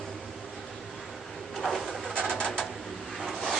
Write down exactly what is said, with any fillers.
(no speech)